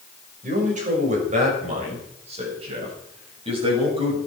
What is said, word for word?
The only trouble with that money, said Jeff, is they won't go